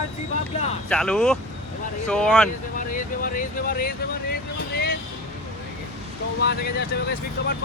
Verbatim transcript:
ચાલુ સોન